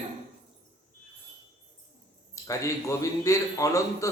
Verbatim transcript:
কাজে গোবিন্দের অনন্ত